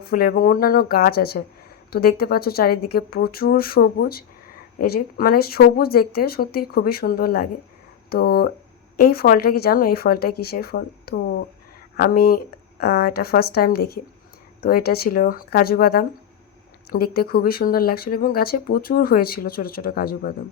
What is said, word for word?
ফুলের এবং অন্যান্য গাছ আছে। তো দেখতে পাচ্ছ চারিদিকে প্রচুর সবুজ, এই যে মানে সবুজ দেখতে সত্যি খুবই সুন্দর লাগে। তো এই ফলটা কি জানো, এই ফলটা কিসের ফল? তো আমি এটা ফার্স্ট টাইম দেখি। তো এটা ছিল কাজু বাদাম, দেখতে খুবই সুন্দর লাগছিল এবং গাছে প্রচুর হয়েছিল ছোট ছোট কাজু বাদাম।